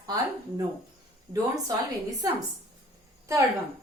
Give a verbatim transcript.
or no. Don't solve any sums. Third one.